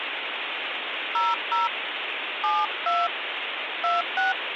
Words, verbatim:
(no speech)